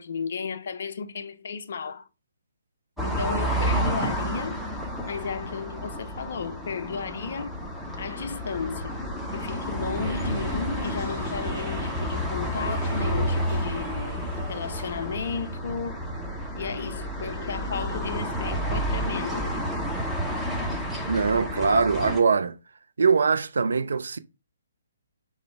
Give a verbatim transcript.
de ninguém, até mesmo quem me fez mal. Mas é aquilo que você falou, eu perdoaria à distância. Eu fico longe e já não quero um relacionamento. E é isso, porque a falta de respeito é tremenda. Não, claro. Agora, eu acho também que é o